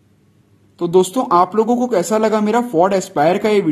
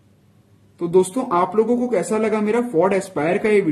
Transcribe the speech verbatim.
तो दोस्तों आप लोगों को कैसा लगा मेरा फोर्ड एस्पायर का ये